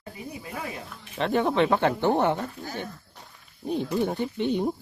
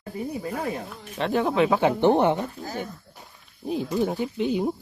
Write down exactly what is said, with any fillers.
นี่ไปไหนอ่ะเดี๋ยวก็ไปพักกันตัวครับนี่พื้นทางทิพย์ปี